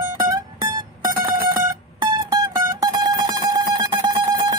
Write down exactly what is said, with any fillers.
(no speech)